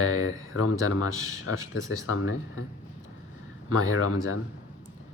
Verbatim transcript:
রমজান মাস আসতেছে সামনে, হ্যাঁ, মাহে রমজান।